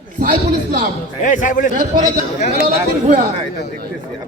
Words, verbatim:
সাইফুল ইসলাম, এরপরে